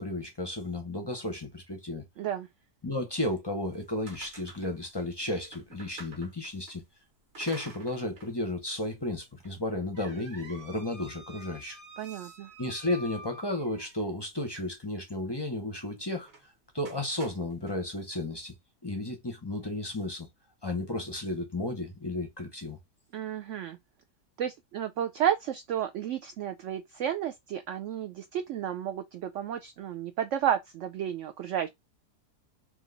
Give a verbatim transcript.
привычка, особенно в долгосрочной перспективе. Да. Но те, у кого экологические взгляды стали частью личной идентичности, чаще продолжают придерживаться своих принципов, несмотря на давление или равнодушие окружающих. Понятно. Исследования показывают, что устойчивость к внешнему влиянию выше у тех, кто осознанно выбирает свои ценности и видит в них внутренний смысл, а не просто следует моде или коллективу. Мгм. То есть э, получается, что личные твои ценности, они действительно могут тебе помочь, ну, не поддаваться давлению окружающих.